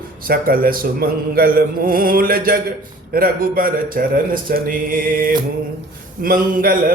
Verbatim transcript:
सकल सुमंगल मूल जग रघुबर चरण सनेहु। मंगल